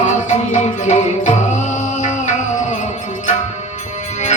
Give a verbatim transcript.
काशी के